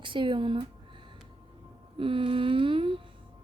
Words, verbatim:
Çok seviyorum onu. Hmm.